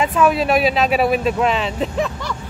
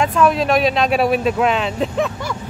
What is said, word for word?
That's how you know you're not gonna win the grand.